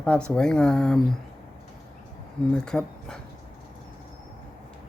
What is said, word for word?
ภาพสวยงามนะครับ